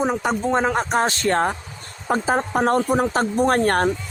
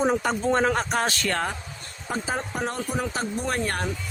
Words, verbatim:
ng tagbungan ng akasya, pag panahon po ng tagbungan yan,